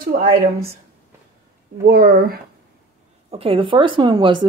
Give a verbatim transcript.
Two items were, okay, the first one was the